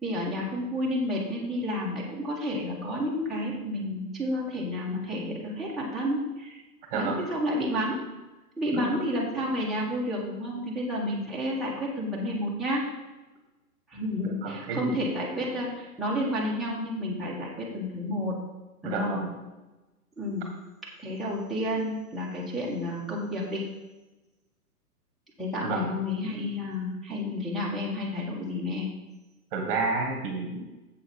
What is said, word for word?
Vì ở nhà không vui nên mệt nên đi làm lại cũng có thể là có những cái mà mình chưa thể nào mà thể hiện được hết bản thân. Dạ Đấy, vâng. thế xong lại bị mắng. Bị mắng thì làm sao về nhà vui được, đúng không? Thì bây giờ mình sẽ giải quyết từng vấn đề một nhá. Dạ vâng. Thế Không thì thể giải quyết ờ, nó liên quan đến nhau nhưng mình phải giải quyết từng thứ một, được dạ không? vâng. Ừ. Thế đầu tiên là cái chuyện ờ, công việc đi. Thế dạo này Vâng. ông ấy hay ờ, hay như thế nào với em, hay thái độ gì với em? Thực ra ấy, thì